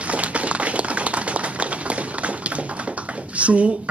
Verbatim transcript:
True